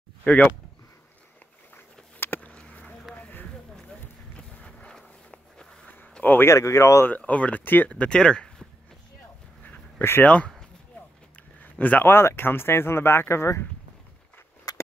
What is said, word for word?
Here we go. Oh, we gotta go get all over the t the titter. Rochelle? Rochelle? Is that why all that cum stains on the back of her?